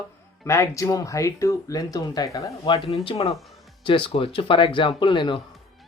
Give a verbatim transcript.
Maximum height length ఉంటాయి కదా, వాటి నుంచి మనం చేసుకోవచ్చు. ఫర్ ఎగ్జాంపుల్ నేను